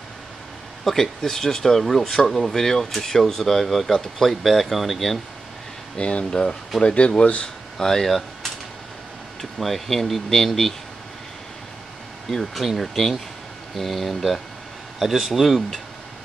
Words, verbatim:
Okay, this is just a real short little video. It just shows that I've uh, got the plate back on again. And uh, what I did was I uh, took my handy dandy ear cleaner thing and uh, I just lubed